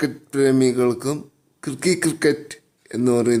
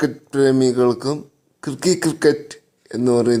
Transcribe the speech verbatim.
cricket പ്രേമികൾക്കും ക്രിക്കി cricket എന്ന് പറയുന്ന